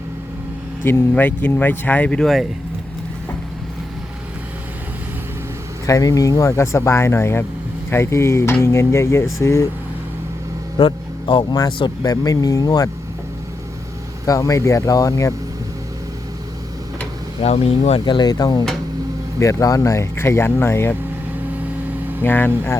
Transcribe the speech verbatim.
กินไว้กินไว้ใช้ไปด้วยใครไม่มีงวดก็สบายหน่อยครับใครที่มีเงินเยอะๆซื้อรถออกมาสดแบบไม่มีงวดก็ไม่เดือดร้อนครับเรามีงวดก็เลยต้องเดือดร้อนหน่อยขยันหน่อยครับงานอะ